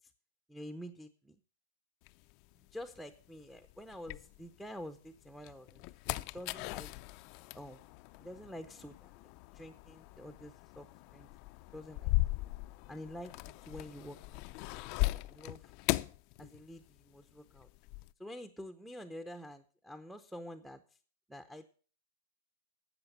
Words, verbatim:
you know, immediately. Just like me, eh, when I was the guy I was dating when I was in school, he doesn't like um he doesn't like soda, like drinking all these soft drinks. He doesn't like it. And he likes it when you work out. You know, as a lady, you must work out. So when he told me, on the other hand, I'm not someone that that I